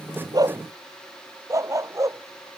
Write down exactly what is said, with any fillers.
(no speech)